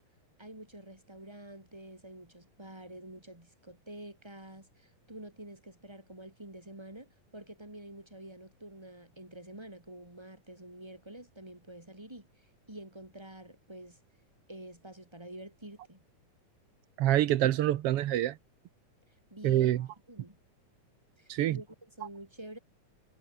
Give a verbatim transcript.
Hay muchos restaurantes, hay muchos bares, muchas discotecas. Tú no tienes que esperar como al fin de semana, porque también hay mucha vida nocturna entre semana, como un martes, un miércoles, también puedes salir y, y encontrar pues eh, espacios para divertirte. Ajá, ¿y qué tal son los planes allá? Bien, Eh, sí, bien, son muy chéveres.